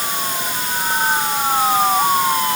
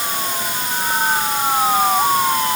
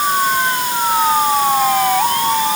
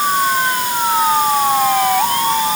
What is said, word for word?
(no speech)